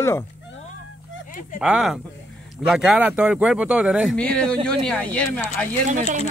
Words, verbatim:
No, ese ah, la cara, todo el cuerpo, todo tenés. Sí, mire, don Johnny, ayer me, ayer me,